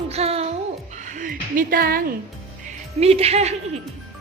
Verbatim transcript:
ของเขามีตังค์มีตังค์